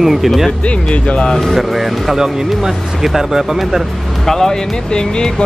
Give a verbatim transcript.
mungkin lebih ya tinggi jelas. Keren. Kalau yang ini mas sekitar berapa meter? Kalau ini tinggi